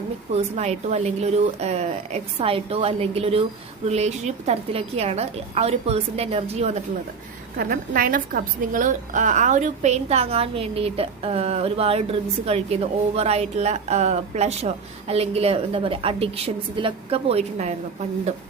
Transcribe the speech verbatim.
Academic person ആയിട്ടോ അല്ലെങ്കിൽ ഒരു എക്സ് ആയിട്ടോ അല്ലെങ്കിൽ ഒരു റിലേഷൻഷിപ്പ് തരത്തിലൊക്കെയാണ് ആ ഒരു പേഴ്സന്റെ എനർജി വന്നിട്ടുള്ളത്. കാരണം നയൻ ഓഫ് കപ്സ് നിങ്ങൾ ആ ഒരു പെയിൻ താങ്ങാൻ വേണ്ടിയിട്ട് ഒരുപാട് ഡ്രിങ്ക്സ് കഴിക്കുന്നു, ഓവറായിട്ടുള്ള പ്ലഷർ അല്ലെങ്കിൽ എന്താ പറയുക അഡിക്ഷൻസ് ഇതിലൊക്കെ പോയിട്ടുണ്ടായിരുന്നു പണ്ടും.